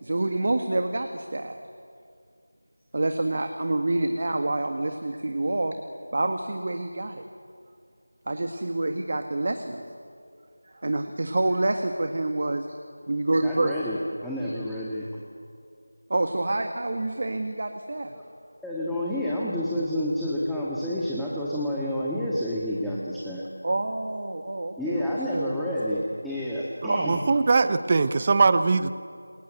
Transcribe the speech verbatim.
So Hootie Most never got the staff. Unless I'm not, I'm going to read it now while I'm listening to you all, but I don't see where he got it. I just see where he got the lessons. And his whole lesson for him was, when you go to I read it. I never read it. Oh, so how, how are you saying he got the staff? I read it on here. I'm just listening to the conversation. I thought somebody on here said he got the staff. Oh, oh okay. Yeah, I never read it. Yeah. Well, who got the thing? Can somebody read it?